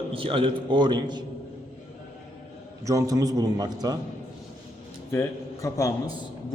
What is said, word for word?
iki adet O-ring contamız bulunmakta ve kapağımız